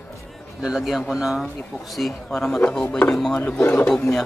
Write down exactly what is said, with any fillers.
Lalagyan ko ng epoxy para matahuban yung mga lubog-lubog niya.